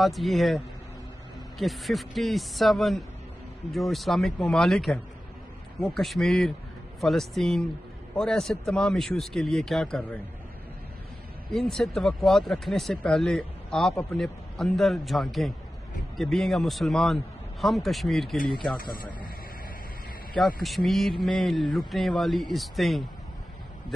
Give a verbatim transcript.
बात ये है कि सत्तावन जो इस्लामिक ममालिक हैं वो कश्मीर, फ़लस्तीन और ऐसे तमाम इश्यूज़ के लिए क्या कर रहे हैं। इनसे तवक्कुआत रखने से पहले आप अपने अंदर झांकें कि बीइंग अ मुसलमान हम कश्मीर के लिए क्या कर रहे हैं। क्या कश्मीर में लुटने वाली इज्जतें,